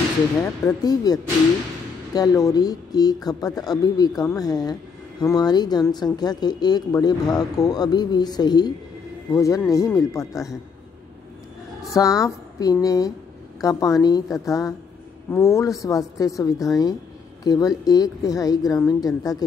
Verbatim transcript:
से है। प्रति व्यक्ति कैलोरी की खपत अभी भी कम है। हमारी जनसंख्या के एक बड़े भाग को अभी भी सही भोजन नहीं मिल पाता है। साफ पीने का पानी तथा मूल स्वास्थ्य सुविधाएं केवल एक तिहाई ग्रामीण जनता के